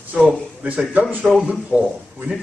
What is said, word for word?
So they say gunstone loophole. We need